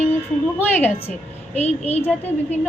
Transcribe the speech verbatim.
শুরু হয়ে গেছে। এই এই জাতীয় বিভিন্ন